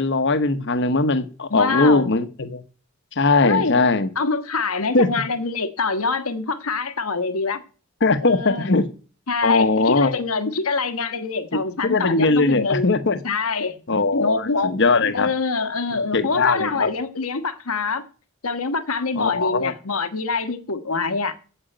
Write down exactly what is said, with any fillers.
ร้อยเป็นพันเลยมั้งมันออกว้าวลูกเหมือนกันใช่เอ้ยใช่ เอามาขายไหมจากงานอดิเรกต่อยอดเป็นพ่อค้าต่อเลยดีปะเออใช่อ๋อคิดอะไรเป็นเงินคิดอะไรงานอดิเรกของฉันต่อที่จะเป็นยอดเงินเลยเนี่ยต้องเป็นเงินใช่โอ้งกงกสุดยอดเลยเอครับอเออเออเก่เพงราะว่าบ้านเรามากเลยครับอะเลี้ยงเลี้ยงปลาคาร์ฟเราเลี้ยงปลาคาร์ฟในอ๋อบ่อดินเนี่ยบ่อที่ไร่ที่ขุดไว้อ่ะ